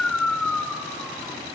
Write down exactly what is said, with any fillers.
(no speech)